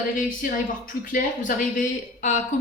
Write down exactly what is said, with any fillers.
Vous allez réussir à y voir plus clair, vous arrivez à